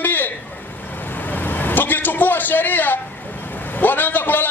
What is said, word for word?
Tukichukua sheria wanaanza kulala